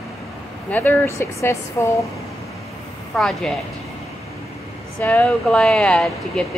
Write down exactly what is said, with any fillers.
Another successful project. So glad to get this.